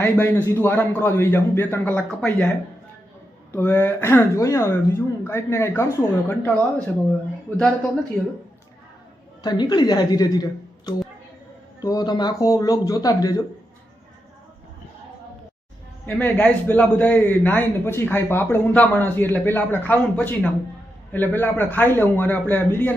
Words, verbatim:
ભાઈ ભાઈને સીધું આરામ કરવા જોઈ જાય. હું બે ત્રણ કલાક કપાઈ જાય તો હવે જોઈએ હવે બીજું કાંઈક ને કાંઈક કરશું. હવે કંટાળો આવે છે તો હવે વધારે તો નથી, હવે ત્યાં નીકળી જાય ધીરે ધીરે. તો તો તમે આખો વ્લોગ જોતા જ રહેજો. એમે ગાઈસ પહેલાં બધા નાહીને પછી ખાઈ, પણ આપણે ઊંધા માણસ છીએ એટલે પહેલાં આપણે ખાવું ને પછી નાહવું. એટલે પહેલાં આપણે ખાઈ લેવું અને આપણે બિરયાની